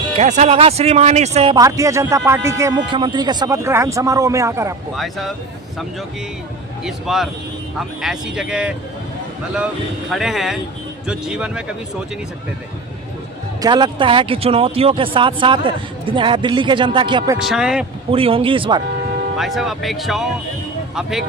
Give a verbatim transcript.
कैसा लगा श्रीमान इस भारतीय जनता पार्टी के मुख्यमंत्री के शपथ ग्रहण समारोह में आकर आपको? भाई साहब समझो कि इस बार हम ऐसी जगह मतलब खड़े हैं जो जीवन में कभी सोच नहीं सकते थे। क्या लगता है कि चुनौतियों के साथ साथ दिल्ली के जनता की अपेक्षाएं पूरी होंगी इस बार? भाई साहब अपेक्षाओं अपेक्षा